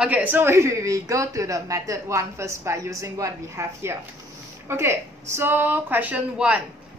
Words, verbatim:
Okay, so we, we go to the method one first by using what we have here. Okay, so question one.